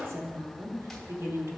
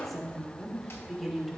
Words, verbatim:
seven of them beginning to